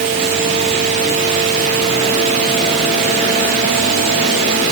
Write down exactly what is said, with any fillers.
(no speech)